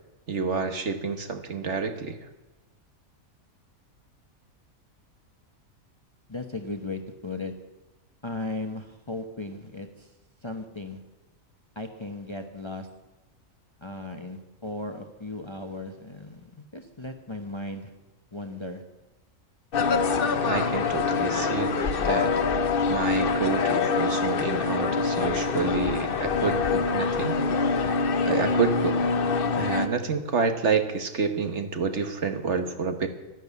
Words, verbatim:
You are shaping something directly. That's a good way to put it. I'm hoping it's something I can get lost uh, in for a few hours and just let my mind wander. I can totally see that. My go-to for zooming out is usually a good book, nothing. A good book. Uh, nothing quite like escaping into a different world for a bit.